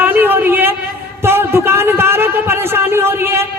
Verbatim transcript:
हो रही है, तो दुकानदारों को परेशानी हो रही है।